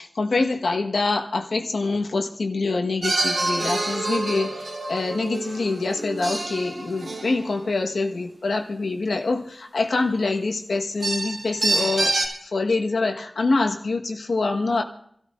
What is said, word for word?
Comparison can either affect someone positively or negatively. That is maybe uh, negatively in the aspect that okay, you- when you compare yourself with other people, you be like, oh, I can't be like this person, this person, or for ladies, I'm like, I'm not as beautiful, I'm not.